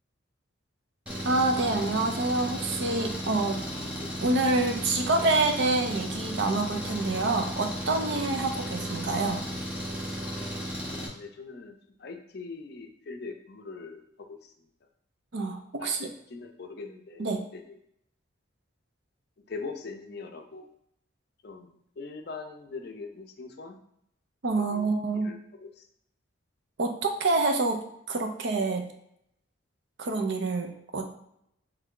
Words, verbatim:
아, 네, 안녕하세요. 혹시, 어, 오늘 직업에 대해 얘기 나눠볼 텐데요. 어떤 일 하고 계신가요? 네, 저는 지금 아이티 필드에 근무를 하고 있습니다. 어, 혹시, 아실지는 모르겠는데, 네. 네네. 데브옵스 엔지니어라고 좀 일반인들에게 좀 생소한 그런 어, 일을 하고 있습니다. 어떻게 해서 그렇게, 그런 일을, 어,